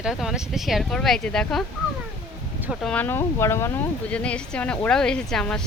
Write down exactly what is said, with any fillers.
এটা তোমাদের সাথে শেয়ার করবো। এই যে দেখো ছোট মানু বড় মানু দুজনে এসেছে, মানে ওরাও এসেছে আমার